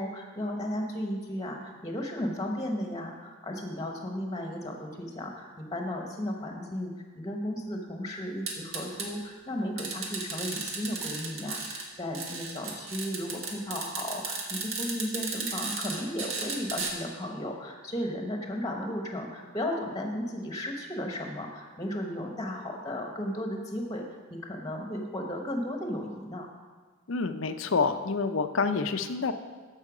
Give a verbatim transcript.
要大家聚一聚啊，也都是很方便的呀。而且你要从另外一个角度去讲，你搬到了新的环境，你跟公司的同事一起合租，那没准它可以成为你新的闺蜜呀。在新的小区，如果配套好，你去附近健身房，可能也会遇到新的朋友。所以人的成长的路程，不要总担心自己失去了什么，没准有大好的、更多的机会，你可能会获得更多的友谊呢。嗯，没错，因为我刚也是新的